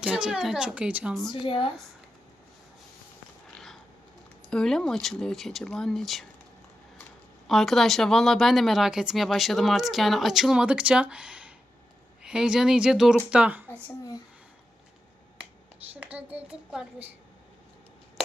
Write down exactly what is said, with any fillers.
Gerçekten çok heyecanlı. Sürüyoruz. Öyle mi açılıyor ki acaba anneciğim? Arkadaşlar vallahi ben de merak etmeye başladım artık. Yani açılmadıkça heyecan iyice dorukta. Açılmıyor. Şurada dedik var bir.